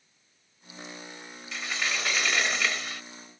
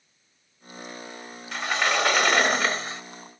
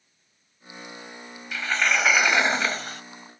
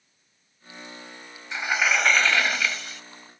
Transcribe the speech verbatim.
(no speech)